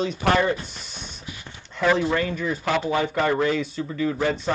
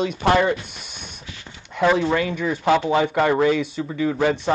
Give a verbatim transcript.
Phillies, Pirates, Heli, Rangers, Papa Life Guy, Rays, Super Dude, Red Sox.